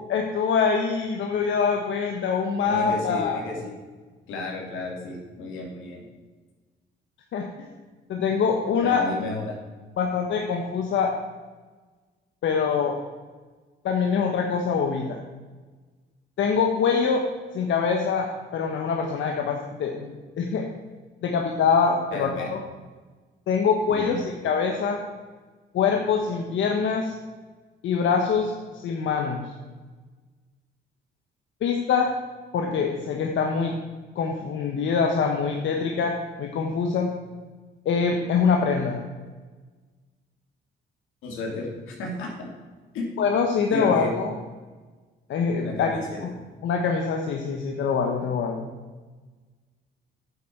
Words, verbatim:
Estuve ahí, no me había dado cuenta, un Bien que sí, bien que mapa. sí. Claro, claro, sí. Muy bien, muy bien. Te tengo Bueno, una dime una. bastante confusa, pero también es otra cosa bobita. Tengo cuello sin cabeza, pero no es una persona decapac- de- decapitada, pero al Perfecto. lado. Tengo cuello Ujú. sin cabeza, cuerpo sin piernas y brazos sin manos. Pista, porque sé que está muy confundida, o sea, muy tétrica, muy confusa. Eh, es una prenda. Un suéter, Bueno, sí, te lo ok, valgo. Eh, una aquí, camiseta. una camisa, sí, sí, sí, te lo valgo, te lo valgo.